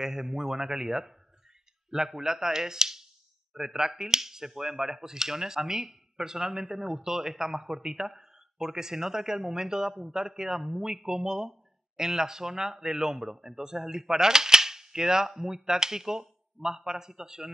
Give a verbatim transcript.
es de muy buena calidad. La culata es retráctil, se puede en varias posiciones. A mí personalmente me gustó esta más cortita porque se nota que al momento de apuntar queda muy cómodo en la zona del hombro. Entonces al disparar queda muy táctico, más para situaciones